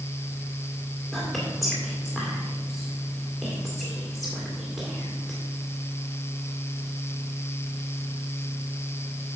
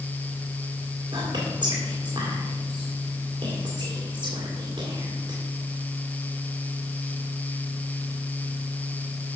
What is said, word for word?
Look into its eyes. It sees what we can't.